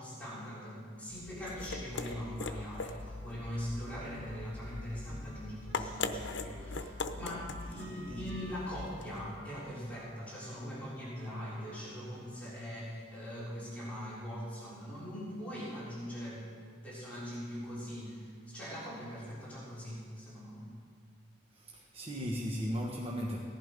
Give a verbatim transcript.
standard. Si capisce che volevano variare, volevano esplorare e rendere la trama interessante aggiungendo dei ma il, il, la coppia era perfetta, cioè sono come Bonnie e Clyde, Sherlock Holmes e eh, come si chiama Watson, non, non puoi aggiungere personaggi in più così, cioè la coppia è perfetta già così, secondo me. Sì, sì, sì, ma ultimamente